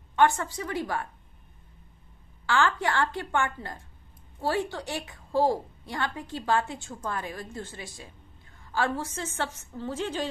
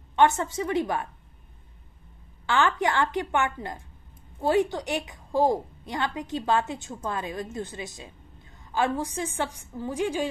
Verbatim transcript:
और सबसे बड़ी बात, आप या आपके पार्टनर कोई तो एक हो यहाँ पे कि बातें छुपा रहे हो एक दूसरे से। और मुझसे सब मुझे जो